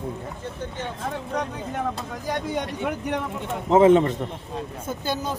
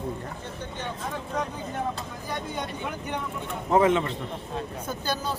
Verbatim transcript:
mobile number सत्त्याण्णव